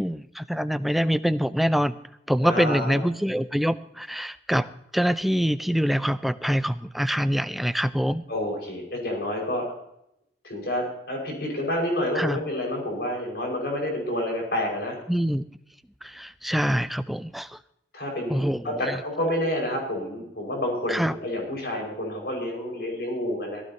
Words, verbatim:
อืม ถ้าฉะนั้นน่ะไม่ได้มีเป็นผมแน่นอน ผมก็อเป็น หนึ่ง ในผู้ช่วยา อพยพกับเจ้าหน้าที่ที่ดูแลความปลอดภัยของอาคารใหญ่อะแหละครับผม โอเค เป็นอย่างน้อยก็ ถึงจะ เออ ผิด ๆ กันบ้างนิดหน่อยก็คงไม่เป็รับ นไรมั้งผมว่า อย่างน้อยมันก็ไม่ได้เป็นตัวอะไรแปลก ๆ อะนะ อืม ใช่ครับผม ถ้าเป็น โอ้โฮ ก็ แต่ก็ ก็ไม่แน่นะครับผม ผมว่าบางคน ครับ อย่างผู้ชายบางคนเขาก็เลี้ยง เลี้ยง เลี้ยงงูกันนะ